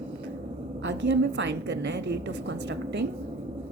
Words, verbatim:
आगे हमें फाइंड करना है रेट ऑफ कंस्ट्रक्टिंग